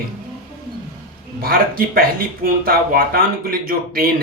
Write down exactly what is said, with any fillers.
भारत की पहली पूर्णतः वातानुकूलित जो ट्रेन